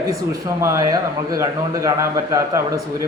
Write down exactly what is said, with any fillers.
അതിസൂക്ഷ്മമായ നമ്മൾക്ക് കണ്ണുകൊണ്ട് കാണാൻ പറ്റാത്ത അവിടെ സൂര്യ